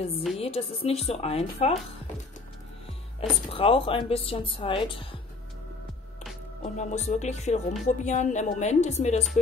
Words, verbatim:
Ihr seht, es ist nicht so einfach. Es braucht ein bisschen Zeit und man muss wirklich viel rumprobieren. Im Moment ist mir das Bild